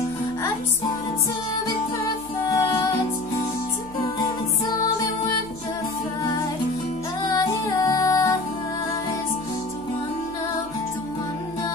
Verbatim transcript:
I just wanted to be perfect, to believe it's only worth the fight. I, I